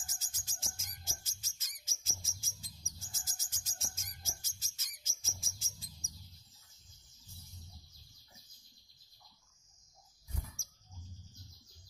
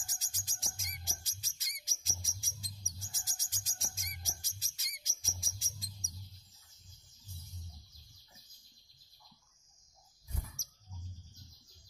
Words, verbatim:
(no speech)